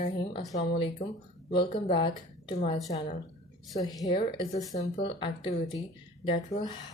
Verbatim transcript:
Assalamu alaikum. Welcome back to my channel. So here is a simple activity that will